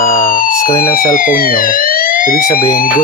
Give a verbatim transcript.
uh, screen ng cellphone nyo, ibig sabihin good